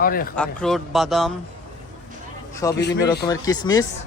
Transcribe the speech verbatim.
আখরোট, বাদাম, সব বিভিন্ন রকমের কিশমিশ।